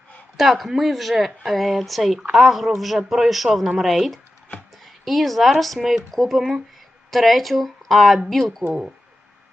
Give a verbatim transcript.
Так, ми вже, е, цей Агро вже пройшов нам рейд. І зараз ми купимо третю а, білку.